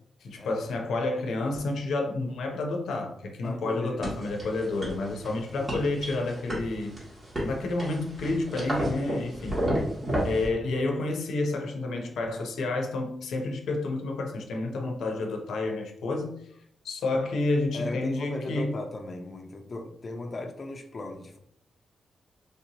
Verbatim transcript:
Que, tipo assim, acolhe a criança antes de... a- Não é para adotar, porque aqui não pode adotar a família acolhedora, mas é somente para acolher e tirar daquele, daquele momento crítico ali, né? Enfim. É, e aí eu conheci essa questão também dos pais sociais, então sempre despertou muito meu coração. A gente tem muita vontade de adotar eu e minha esposa, só que a gente É, eu tenho entende vontade de que... adotar também, muito. Eu tô- tenho vontade, estou nos planos.